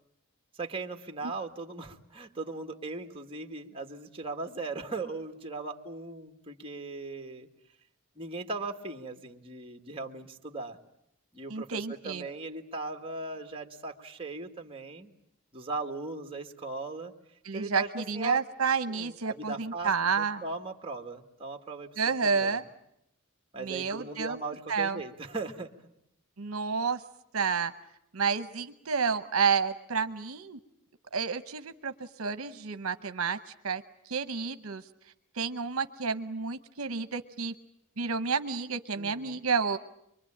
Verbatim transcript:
Só que aí no final todo mun todo mundo eu inclusive, às vezes tirava zero ou tirava um, porque ninguém estava afim, assim, de de realmente estudar. E o professor Entendi. também, ele estava já de saco cheio também, dos alunos, da escola, então Ele ele já estava tipo assim: "Ah, queria sair, sim, se a vida fácil, então aposentar. toma a prova, toma a prova aí para você fazer". Aham. Mas aí Meu todo mundo ia Deus mal do de qualquer céu. jeito. Nossa! Mas então, eh, pra mim, e eu tive professores de matemática queridos, tem uma que é muito querida que virou minha amiga, que é minha Uhum. amiga ho